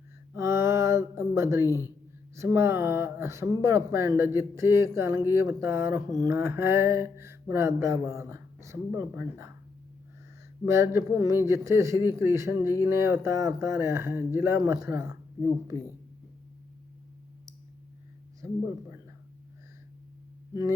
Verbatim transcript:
ਆ ਬਦਰੀ ਸਮਾ ਸੰਭਲ ਪਿੰਡ ਜਿੱਥੇ ਕਲਗੀ ਅਵਤਾਰ ਹੋਣਾ ਹੈ ਮੁਰਾਦਾਬਾਦ। ਸੰਭਲ ਪਿੰਡ ਬਿਰਜ ਭੂਮੀ ਜਿੱਥੇ ਸ੍ਰੀ ਕ੍ਰਿਸ਼ਨ ਜੀ ਨੇ ਅਵਤਾਰ ਧਾਰਿਆ ਹੈ, ਜ਼ਿਲ੍ਹਾ ਮਥੁਰਾ ਯੂਪੀ। ਸੰਭਲ ਪਿੰਡ